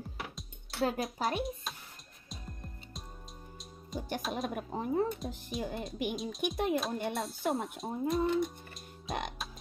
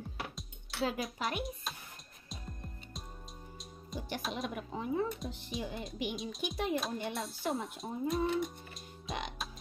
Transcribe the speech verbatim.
burger patties with just a little bit of onion, because you uh, being in keto, you're only allowed so much onion. But